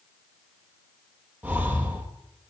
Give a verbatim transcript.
(no speech)